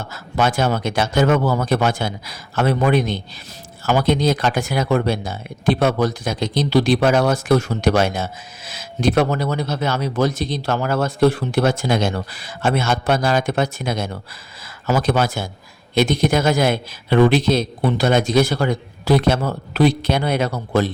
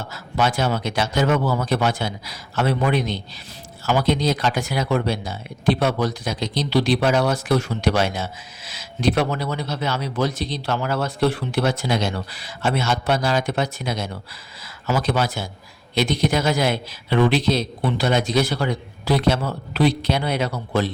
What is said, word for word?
বাঁচা আমাকে, ডাক্তারবাবু আমাকে বাঁচান, আমি মরিনি, আমাকে নিয়ে কাটাছেঁড়া করবেন না, দীপা বলতে থাকে। কিন্তু দীপার আওয়াজ কেউ শুনতে পায় না। দীপা মনে মনে ভাবে, আমি বলছি কিন্তু আমার আওয়াজ কেউ শুনতে পাচ্ছে না কেন, আমি হাত পা নাড়াতে পারছি না কেন, আমাকে বাঁচান। এদিকে দেখা যায় রুডিকে কুন্তলা জিজ্ঞাসা করে, তুই কেমন তুই কেন এরকম করলি?